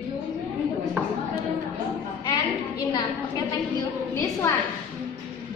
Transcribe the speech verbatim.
And enough. Okay, thank you. This one.